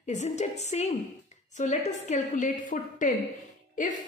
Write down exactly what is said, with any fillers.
Isn't it same? So let us calculate for ten. If